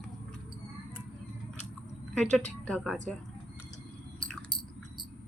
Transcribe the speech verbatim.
এটা ঠিকঠাক আছে।